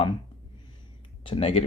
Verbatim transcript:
to negative